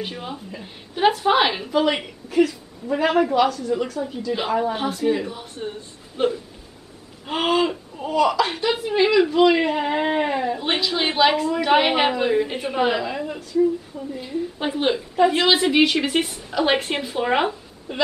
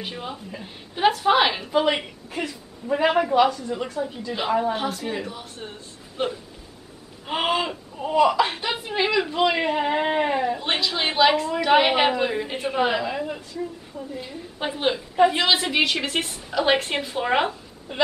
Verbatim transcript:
you off. Yeah. But that's fine. But like, cause without my glasses, it looks like you did eyeliner Pass too. Pass me your glasses. Look. What? That's me with blue hair. Literally, like, oh dye your hair blue. It's a vibe. That's really funny. Like, look. That's viewers of YouTube, is this Alexia and Flora?